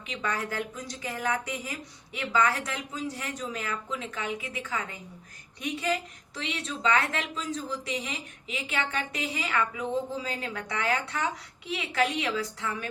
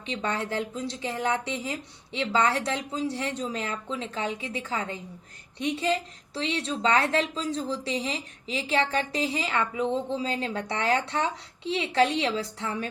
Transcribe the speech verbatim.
के बाह्य दलपुंज कहलाते हैं। ये बाह्य दलपुंज हैं जो मैं आपको निकाल के दिखा रही हूँ, ठीक है। तो ये जो बाह्य दलपुंज होते हैं ये क्या करते हैं, आप लोगों को मैंने बताया था कि ये कली अवस्था में